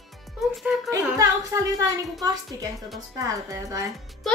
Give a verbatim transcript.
Onks tää kala? Eikö tää, onks täällä jotain niinku kastikehta tossa päällä tai jotain?